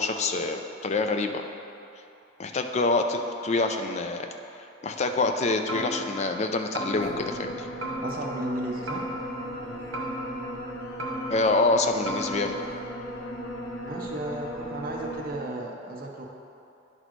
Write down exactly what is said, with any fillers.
شخص بطريقة غريبة، محتاج وقت طويل عشان محتاج وقت طويل عشان نقدر نتعلمه كده، فاهمني؟ أصعب من الإنجليزي صح؟ اه آه، أصعب من الإنجليزي بيها. ماشي، أنا عايزك كده أذاكره.